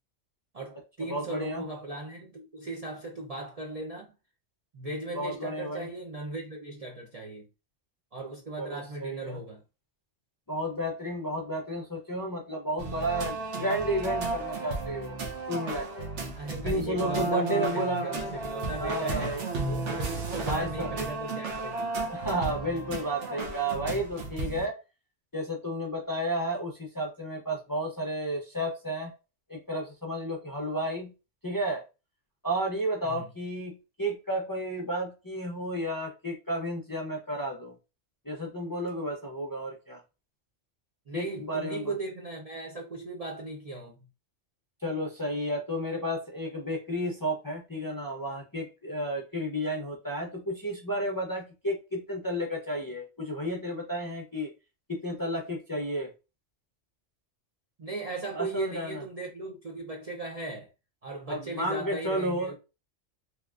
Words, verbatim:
और अच्छा, तीन बहुत सौ बढ़िया। लोगों का प्लान है, तो उसी हिसाब से तू बात कर लेना। वेज में भी बहुत बढ़िया स्टार्टर भाई। चाहिए, नॉन वेज में भी स्टार्टर चाहिए, और उसके बाद चलो रात में सही डिनर है। होगा। बहुत बेहतरीन, बहुत बेहतरीन सोचे हो, मतलब बहुत बड़ा ग्रैंड इवेंट करना चाहते हो कुल मिला के। अरे तीन भाई, सौ लोग को इकलौता बर्थडे में बेटा है, बुला तेरे पास इकलौता बेटा है, तो भाई प्लान नहीं साहब। करेगा तो क्या करेगा। हाँ बिल्कुल, बात सही कहा भाई। तो ठीक है, जैसे तुमने बताया है उस हिसाब से मेरे पास बहुत सारे शेफ्स हैं। एक तरफ से समझ लो कि हलवाई, ठीक है। और ये बताओ हम्म। कि केक का कोई बात किए हो, या केक का भी इंतजाम मैं करा दूं? जैसा तुम बोलोगे वैसा होगा, और क्या केक के नहीं, बारे में तुम्ही को बत... देखना है, मैं ऐसा कुछ भी बात नहीं किया हूँ। चलो सही है। तो मेरे पास एक बेकरी शॉप है, ठीक है ना, वहाँ केक अ, केक डिजाइन होता है। तो कुछ इस बारे में बता कि केक कितने तल्ले का चाहिए। कुछ भैया तेरे बताए हैं कि कितने तल्ला केक चाहिए। नहीं, ऐसा कोई ये असल नहीं है, रहना। तुम देख लो, क्योंकि बच्चे का है और अब बच्चे भी मान के ज्यादा ही चलो, रहेंगे।